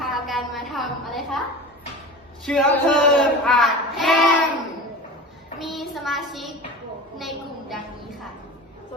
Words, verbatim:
พากันมาทำอะไรคะเชื้อเพลิงอัดแห้งมีสมาชิกในกลุ่มดังนี้ค่ะ